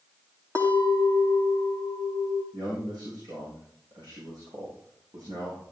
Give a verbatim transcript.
Young Missus John, as she was called, was now